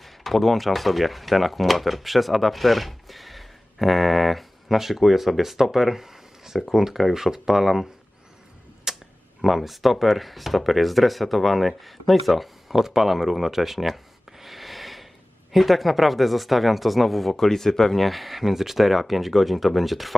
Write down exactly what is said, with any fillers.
Podłączam sobie ten akumulator przez adapter. Eee, naszykuję sobie stoper. Sekundka, już odpalam. Mamy stoper. Stoper jest zresetowany. No i co? Odpalamy równocześnie. I tak naprawdę zostawiam to znowu w okolicy pewnie między cztery a pięć godzin to będzie trwało.